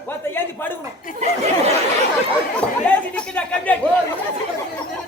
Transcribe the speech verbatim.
ஒருத்த ஏறி படுக்கணும் ஏறி நிக்கிட்டா கம்மியா